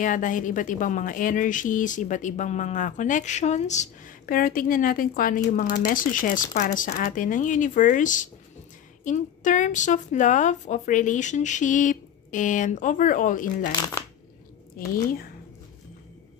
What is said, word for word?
Kaya dahil iba't ibang mga energies, iba't ibang mga connections, pero tignan natin kung ano yung mga messages para sa atin ng universe in terms of love, of relationship, and overall in life. Okay?